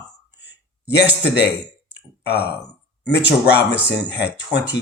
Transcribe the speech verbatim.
Yesterday, uh, Mitchell Robinson had twenty